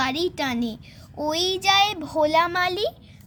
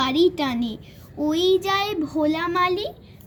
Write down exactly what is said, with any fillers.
বাড়ি টানে, ওই যায় ভোলা মালি